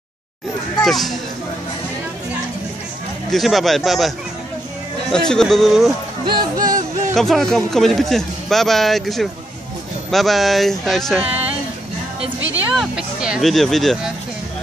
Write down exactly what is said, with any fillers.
Terus Gisi bye bye bye bye. Gisi bye bye bye. Kom van kom kom in de picture. Bye bye Gisi. Bye bye Aisyah. It's video or picture? Video video. Okay.